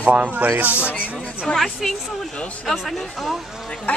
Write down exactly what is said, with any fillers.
Fun place. Am I seeing someone else I know? Oh.